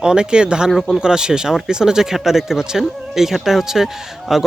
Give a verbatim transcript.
অনেকে ধান রোপণ করা শেষ। আমার পিছনে যে ক্ষেতটা দেখতে পাচ্ছেন এই ক্ষেতটা হচ্ছে